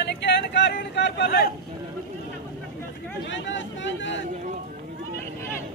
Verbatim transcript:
क्या इनकार इनकार